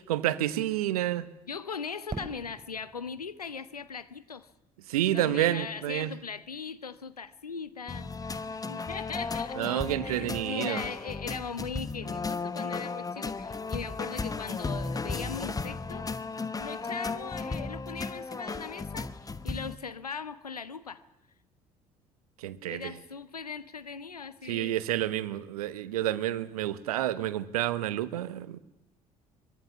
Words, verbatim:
Con plasticina. Yo con eso también hacía comidita y hacía platitos. Sí, también. También hacía también. Su platito, su tacita. No, qué entretenido. Era, éramos muy ingeniosos cuando éramos chicos. Y me acuerdo que cuando veíamos insectos, los echábamos, eh, los poníamos encima de una mesa y los observábamos con la lupa. Qué entretenido. Era súper entretenido. Así. Sí, yo decía lo mismo. Yo también me gustaba, me compraba una lupa